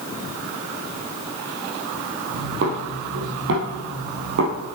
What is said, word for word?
(no speech)